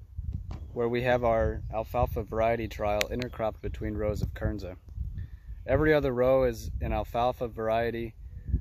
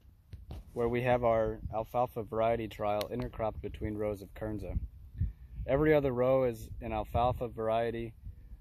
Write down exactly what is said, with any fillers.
where we have our alfalfa variety trial intercropped between rows of Kernza. Every other row is an alfalfa variety